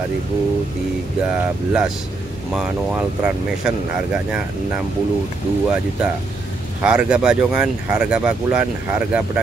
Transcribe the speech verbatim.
dua ribu tiga belas manual transmission, harganya enam puluh dua juta. Harga bajongan, harga bakulan, harga pedagang